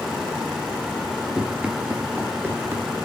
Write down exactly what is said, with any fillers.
(no speech)